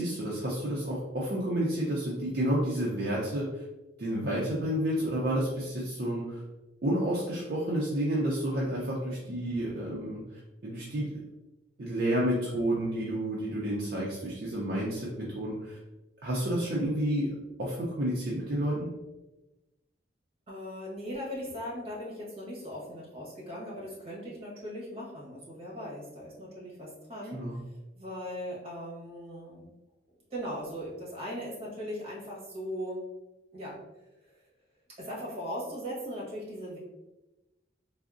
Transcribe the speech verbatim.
Siehst du das? Hast du das auch offen kommuniziert, dass du die genau diese Werte denen weiterbringen willst, oder war das bis jetzt so 'n unausgesprochenes Dingen, dass du halt einfach durch die, ähm ja, durch die Lehrmethoden, die du die du denen zeigst, durch diese Mindset-Methoden hast du das schon irgendwie offen kommuniziert mit den Leuten? Äh, ne, da würde ich sagen, da bin ich jetzt noch nicht so offen mit rausgegangen, aber das könnte ich natürlich machen. Also, wer weiß, da ist natürlich was dran, Genau. weil, ähm genau, also, das eine ist natürlich einfach so, ja, es einfach vorauszusetzen und natürlich diese